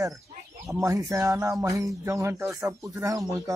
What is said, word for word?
अब मही से आना मही जंगन तो सब कुछ रहा